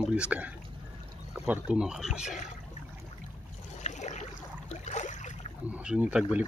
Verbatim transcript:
Близко к порту нахожусь. Уже не так далеко.